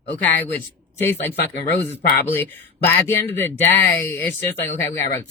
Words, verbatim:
okay, which tastes like fucking roses probably. But at the end of the day, it's just like, okay, we got to